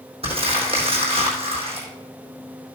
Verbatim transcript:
(no speech)